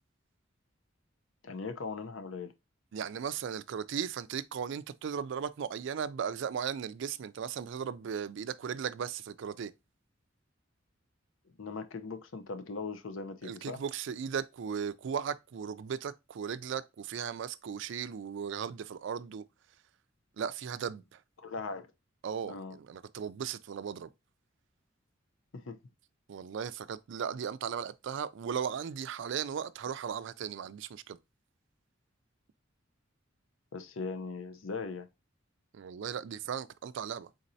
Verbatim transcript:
يعني ايه قوانينها قليلة؟ يعني مثلا الكاراتيه، فانت ليك قوانين، انت بتضرب ضربات معينه باجزاء معينه من الجسم، انت مثلا بتضرب ب- بايدك ورجلك بس في الكاراتيه. انما الكيك بوكس انت بتلوش وزي ما تيجي، الكيك صح؟ بوكس ايدك وكوعك وركبتك ورجلك، وفيها مسك وشيل وهبد في الارض و... لا فيها دب. كل حاجة. اه اه. يعني انا كنت بتبسط وانا بضرب. والله فكانت، لا دي امتع لعبه لعبتها، ولو عندي حاليا وقت هروح العبها تاني، ما عنديش مشكله. بس يعني ازاي يعني؟ والله لا دي فعلا كانت امتع لعبه.